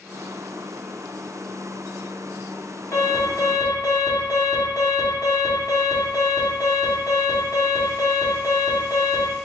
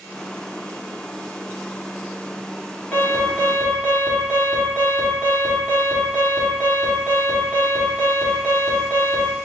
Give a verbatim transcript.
(no speech)